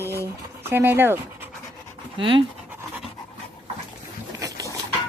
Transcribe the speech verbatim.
ใช่ไหมลูกหืม